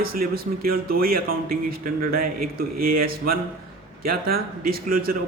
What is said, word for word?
syllabus में केवल दो ही अकाउंटिंग स्टैंडर्ड है, एक तो ए एस वन क्या था, डिस्क्लोजर ऑफ